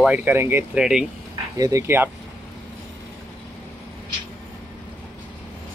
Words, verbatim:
Provide करेंगे threading. ये देखिए आप